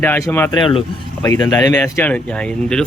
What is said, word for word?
ആവശ്യം മാത്രമേ ഉള്ളൂ. അപ്പോൾ ഇതെന്തായാലും വേസ്റ്റാണ്. ഞാൻ ഇതിൻ്റെ ഒരു